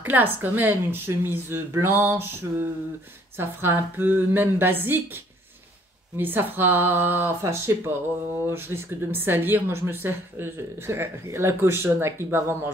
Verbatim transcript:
classe quand même, une chemise blanche, euh, ça fera un peu, même basique, mais ça fera, enfin je sais pas, oh, je risque de me salir, moi je me sers, je, la cochonne à qui va avant manger.